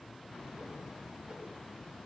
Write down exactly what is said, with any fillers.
(no speech)